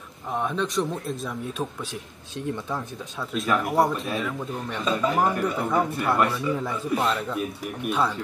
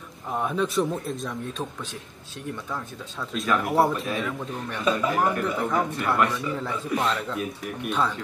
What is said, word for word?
ꯍꯟꯗꯛꯁꯨ ꯑꯃꯨꯛ ꯑꯦꯛꯖꯥꯝ ꯌꯩꯊꯣꯛꯄꯁꯤ ꯁꯤꯒꯤ ꯃꯇꯥꯡꯁꯤꯗ ꯁꯥꯇ꯭ꯔꯁꯤꯡꯅ ꯑꯋꯥꯕ ꯊꯦꯡꯅꯔꯝꯒꯗꯕ ꯃꯌꯥꯝ ꯃꯃꯥꯡꯗ ꯄꯩꯈꯥ ꯑꯃꯨꯛ ꯊꯥꯔꯨꯔꯅꯤꯅ ꯂꯥꯏꯔꯤꯛꯁꯤ ꯄꯥꯔꯒ ꯑꯃꯨꯛ ꯊꯥꯅꯤ